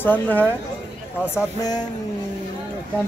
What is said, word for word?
सन है और साथ में